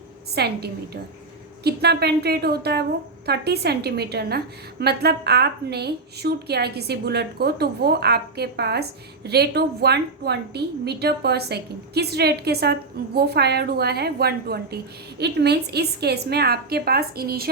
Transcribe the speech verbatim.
Centimetre. कितना penetrate होता है वो? थर्टी सेंटीमीटर ना। मतलब आपने शूट किया है किसी बुलेट को तो वो आपके पास rate of one twenty metre पर सेकेंड, किस रेट के साथ वो फायर्ड हुआ है? One twenty. इट मीन्स इस केस में आपके पास इनिशियल